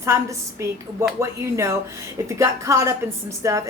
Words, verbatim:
time to speak what what you know. If you got caught up in some stuff,